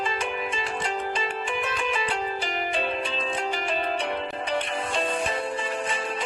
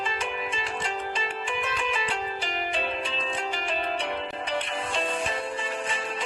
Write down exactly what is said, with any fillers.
(no speech)